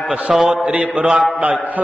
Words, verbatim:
Và sốt riêng rõt đời